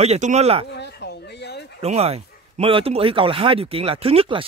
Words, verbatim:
Bởi vậy tôi nói là đúng rồi. Mời ơi, tôi yêu cầu là hai điều kiện là thứ nhất là